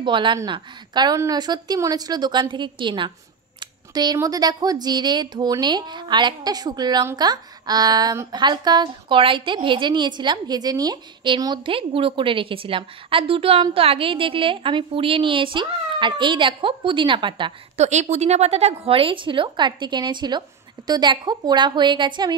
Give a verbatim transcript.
বলার না, কারণ সত্যি মনে ছিল দোকান থেকে কেনা। তো এর মধ্যে দেখো জিরে, ধনে আর একটা শুকনো লঙ্কা হালকা কড়াইতে ভেজে নিয়েছিলাম, ভেজে নিয়ে এর মধ্যে গুঁড়ো করে রেখেছিলাম। আর দুটো আম তো আগেই দেখলে আমি পুড়িয়ে নিয়েছি। আর এই দেখো পুদিনা পাতা, তো এই পুদিনা পাতাটা ঘরেই ছিল, কার্তিক এনেছিল। তো দেখো পোড়া হয়ে গেছে, আমি